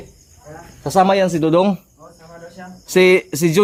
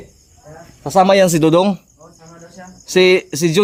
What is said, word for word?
Kasama yan si Dudong? Oo, sama daw siya. Si, si